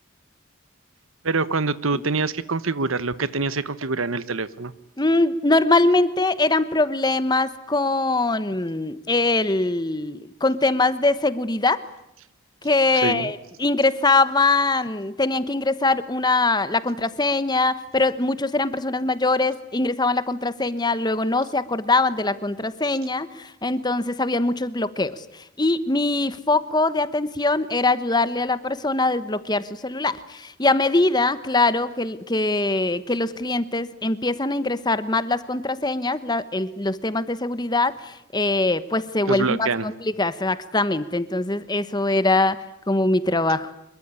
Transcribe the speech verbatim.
Pero cuando tú tenías que configurar lo que tenías que configurar en el teléfono. Mm, Normalmente eran problemas con el, con temas de seguridad Sí. que ingresaban, tenían que ingresar una, la contraseña, pero muchos eran personas mayores, ingresaban la contraseña, luego no se acordaban de la contraseña, entonces había muchos bloqueos. Y mi foco de atención era ayudarle a la persona a desbloquear su celular. Y a medida, claro, que, que, que los clientes empiezan a ingresar más las contraseñas, la- el- los temas de seguridad, eh, pues se Los vuelven más bloquean. complicadas, exactamente. Entonces, eso era como mi trabajo.